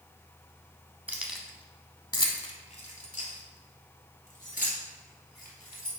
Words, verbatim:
(no speech)